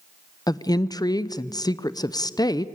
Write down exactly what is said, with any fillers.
of intrigues and secrets of state,